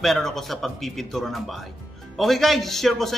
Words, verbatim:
meron ako sa pagpipintura ng bahay. Okay guys, share ko sa